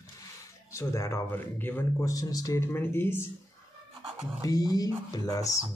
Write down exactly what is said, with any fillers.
So that our given question statement is B plus